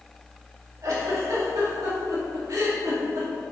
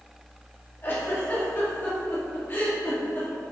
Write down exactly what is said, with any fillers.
(no speech)